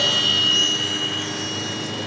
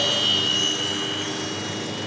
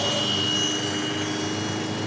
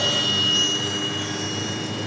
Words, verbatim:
(no speech)